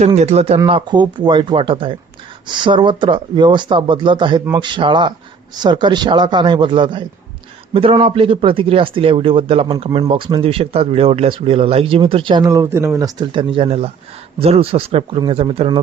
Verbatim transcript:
शिक्षण घेतलं त्यांना खूप वाईट वाटत आहे. सर्वत्र व्यवस्था बदलत आहेत, मग शाळा सरकारी शाळा का नाही बदलत आहेत? मित्रांनो, आपली काही प्रतिक्रिया असतील या व्हिडिओबद्दल आपण कमेंट बॉक्समध्ये देऊ शकतात. व्हिडिओ आवडल्यास व्हिडिओला लाईक, जे मित्र चॅनलवरती नवीन असतील त्यांनी चॅनलला जरूर सबस्क्राईब करून घ्यायचा. मित्रांनो,